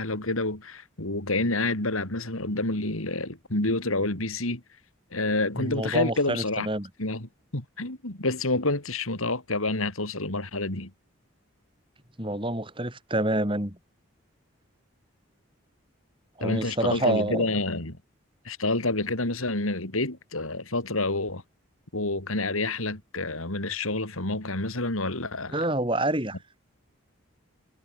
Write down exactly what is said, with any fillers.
لو كده و- وكأني قاعد بلعب مثلا قدام ال- الكمبيوتر او البي سي. آه، كنت الموضوع متخيل كده مختلف بصراحة. تماما. بس ما كنتش متوقع بقى انها توصل للمرحلة دي. الموضوع مختلف تماما. طب يعني انت اشتغلت بصراحة قبل كده اشتغلت قبل كده مثلا من البيت آه، فترة و... وكان اريح لك آه، من الشغل في الموقع مثلا ولا؟ اه هو اريح.